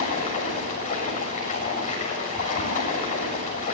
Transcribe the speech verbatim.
(no speech)